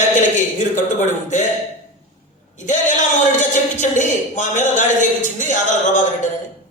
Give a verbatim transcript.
వ్యాఖ్యలకి మీరు కట్టుబడి ఉంటే ఇదే లీలామోహన్ రెడ్డి చెప్పించండి మా మీద దాడి చేయించింది ఆదాల ప్రభాకర్ రెడ్డి అని.